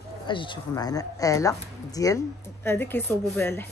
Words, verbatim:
اجي تشوفوا معنا آلة ديال هذا كيصوبوا بها اللحم.